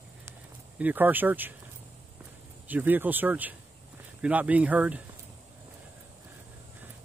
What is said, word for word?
In your car search? Is your vehicle search? If you're not being heard?